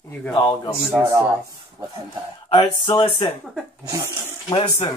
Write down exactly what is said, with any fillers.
You go. I'll go start off with hentai. Alright, so listen. Listen.